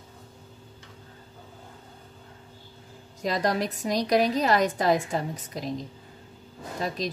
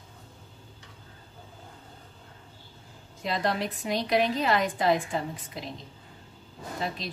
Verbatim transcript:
ज़्यादा मिक्स नहीं करेंगे, आहिस्ता आहिस्ता मिक्स करेंगे ताकि